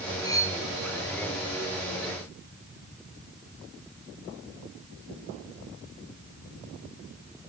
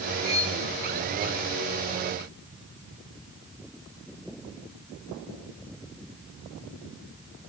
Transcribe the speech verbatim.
(no speech)